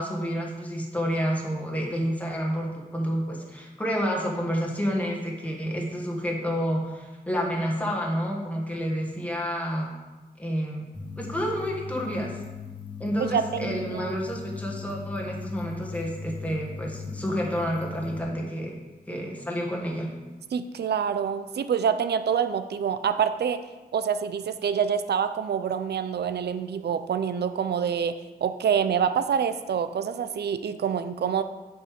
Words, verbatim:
subir a tus historias o de, de Instagram por tu, con tus pues, pruebas o conversaciones de que este sujeto la amenazaba, ¿no? Como que le decía eh, pues cosas muy turbias. Entonces el mayor sospechoso en estos momentos es este pues sujeto narcotraficante que, que salió con ella. Sí, claro. Sí, pues ya tenía todo el motivo. Aparte, o sea, si dices que ella ya estaba como bromeando en el en vivo, poniendo como de, ok, me va a pasar esto, cosas así, y como incómodo